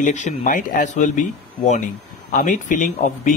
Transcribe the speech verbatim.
election might as well be warning. Amid feeling of being